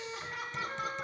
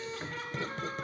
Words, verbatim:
(no speech)